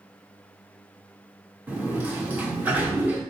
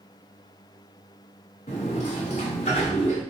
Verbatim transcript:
you